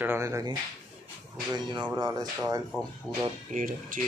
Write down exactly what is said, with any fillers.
चढ़ाने लगे। पूरा इंजन ओवरऑल है, इसका ऑयल पंप पूरा पेड़